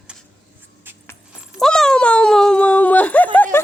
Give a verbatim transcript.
ওমা ওমা ওমা ওমা ওমা